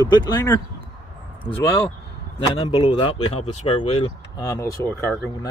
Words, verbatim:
a bit liner as well. Then in below that we have a spare wheel and also a cargo